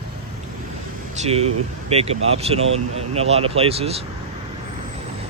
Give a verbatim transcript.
to make them optional in, in a lot of places.